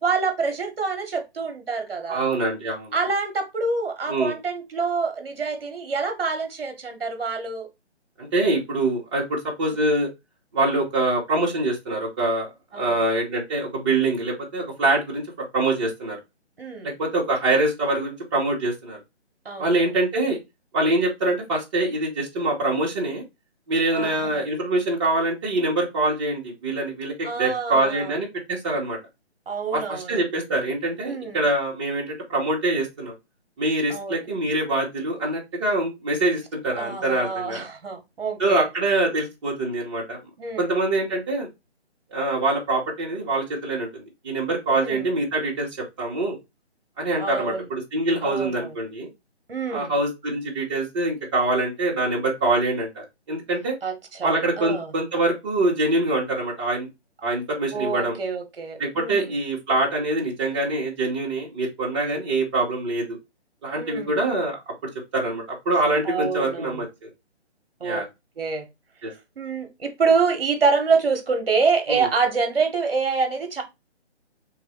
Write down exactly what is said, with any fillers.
వాళ్ళ ప్రెషర్‌తో అయినా చెప్తూ ఉంటారు కదా! అవునండి. అవును. అలాంటప్పుడు ఆ హ్మ్. కంటెంట్‌లో నిజాయితీని ఎలా బ్యాలెన్స్ చేయొచ్చంటారు వాళ్ళు? అంటే ఇప్పుడు ఆహ్, ఇప్పుడు సపోజ్ వాళ్ళు ఒక ప్రమోషన్ చేస్తున్నారు. ఒక అవును. ఆహ్, ఏంటంటే ఒక బిల్డింగ్ లేకపోతే ఒక ఫ్లాట్ గురించి ప్ర ప్రమోట్ చేస్తున్నారు. హ్మ్. లేకపోతే ఒక హై రైజ్ టవర్ గురించి ప్రమోట్ చేస్తున్నారు. అవును. వాళ్ళేంటంటే వాళ్ళేం చెప్తారంటే ఫస్టే ఇది జస్ట్ మా ప్రమోషనే. మీరేదైనా ఆహా! ఇన్ఫర్మేషన్ కావాలంటే ఈ నంబర్‌కి కాల్ చేయండి. వీళ్ళని వీళ్ళకే డైరెక్ట్ కాల్ చేయండి ఆ! అని పెట్టేస్తారన్నమాట. వాళ్ళు ఫస్టే అవునవును. చెప్పేస్తారు. ఏంటంటే హ్మ్. ఇక్కడ మేమేంటంటే ప్రమోటే చేస్తున్నాం. మీ అవును. రిస్క్‌లకి మీరే బాధ్యులు అన్నట్టుగా మెసేజ్ ఇస్తుంటారు ఆహా! అంతరార్థంగా. So, okay. అక్కడే తెలిసిపోతుంది అన్నమాట. హ్మ్. కొంతమందేంటంటే ఆహ్, వాళ్ళ ప్రాపర్టీ అనేది వాళ్ళ చేతుల్లోనే ఉంటుంది. ఈ నంబర్‌కి కాల్ హ్మ్. చేయండి మిగతా డీటెయిల్స్ చెప్తాము అని అంటారన్నమాట. అవును. ఇప్పుడు సింగిల్ హౌస్ అవునవును. ఉందనుకోండి. ఆ హ్మ్. హౌస్ గురించి డీటెయిల్స్ ఇంకా కావాలంటే నా నంబర్‌కి కాల్ చేయండి అంటారు. ఎందుకంటే అచ్చా! వాళ్ళక్కడ ఆ! కొం కొంతవరకు జెన్యూన్‌గా ఉంటారన్నమాట. ఆ ఇన్ ఆ ఇన్ఫర్మేషన్ ఇవ్వడం. ఓకే. ఓకే. లేకపోతే హ్మ్. ఈ ఫ్లాట్ అనేది నిజంగానే జెన్యూనే. మీరు కొన్నా గాని ఏ ప్రాబ్లమ్ లేదు. లాంటివి హ్మ్. కూడా అప్పుడు చెప్తారన్నమాట. అప్పుడు అలాంటివి కొంచెం వరకు అవునవును. నమ్మొచ్చు. యాహ్! ఓకే. యెస్. హ్మ్. ఇప్పుడు ఈ తరంలో చూసుకుంటే ఏ హ్మ్. ఆ జనరేటివ్ ఏఐ అనేది చా